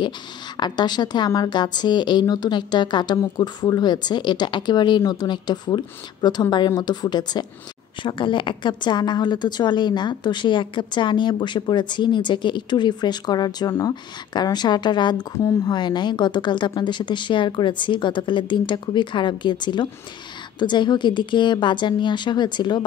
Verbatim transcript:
আর তার সাথে আমার গাছে এই নতুন একটা কাটা মুকুট ফুল হয়েছে। এটা একেবারেই নতুন একটা ফুল, প্রথমবারের মতো ফুটেছে। সকালে এক কাপ চা না হলে তো চলেই না, তো সেই এক কাপ চা নিয়ে বসে পড়েছি নিজেকে একটু রিফ্রেশ করার জন্য, কারণ সারাটা রাত ঘুম হয় নাই। গতকাল তো আপনাদের সাথে শেয়ার করেছি, গতকালের দিনটা খুবই খারাপ গিয়েছিল। তো যাই হোক, এদিকে বাজার নিয়ে আসা হয়েছিল,